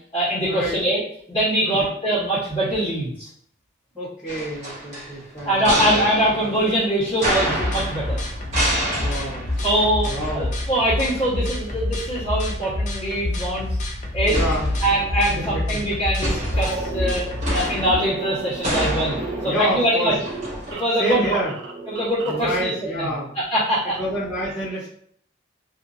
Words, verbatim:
uh, in the Right. questionnaire, then we got uh, much better leads. Okay. Okay. Okay. And our, Fine. and, and our conversion ratio was much better. Wow. So, uh, Wow. so I think so. This is this is how important leads wants is, Yeah. and and something we can discuss uh, in our later sessions as well. So Yeah. thank you Of very much. course. It was a Same good, here. it was a good professional Nice. session. Yeah. It was a nice and